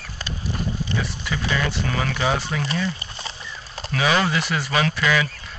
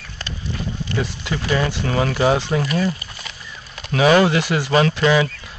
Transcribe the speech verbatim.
There's two parents and one gosling here. No, this is one parent